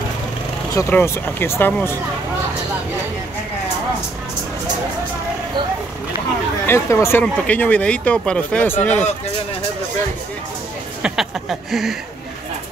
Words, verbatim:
Nosotros aquí estamos. Este va a ser un pequeño videito para ustedes, señores.